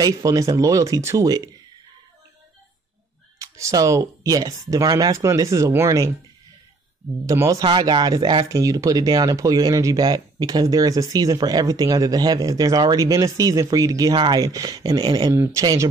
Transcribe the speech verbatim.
faithfulness and loyalty to it. So, yes, divine masculine, this is a warning. The Most High God is asking you to put it down and pull your energy back, because there is a season for everything under the heavens. There's already been a season for you to get high and, and, and, and change your